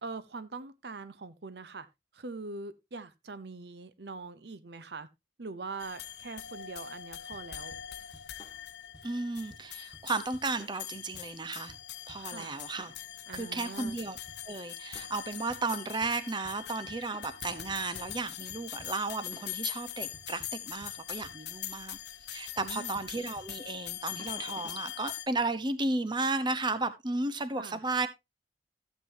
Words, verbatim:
เอ่อ ความต้องการของคุณน่ะค่ะ คืออยากจะมีน้องอีกไหมคะ? หรือว่าแค่คนเดียว อันเนี้ยพอแล้ว? อืม ความต้องการเราจริง ๆ เลยนะคะ พอค่ะ แล้วค่ะ อคือแค่คนเดีา ยวเลย เอาเป็นว่าตอนแรกนะ ตอนที่เราแบบแต่งงานแล้วอยากมีลูกอะ เราอะเป็นคนที่ชอบเด็ก รักเด็กมาก เราก็อยากมีลูกมาก แตอ่ืพอตอนม ที่เรามีเอง ตอนที่เราท้องอะ ก็เป็นอะไรที่ดีมากนะคะ แบบ อืม สะดวกค่ะ สบาย